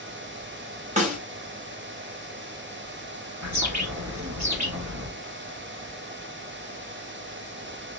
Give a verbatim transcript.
(no speech)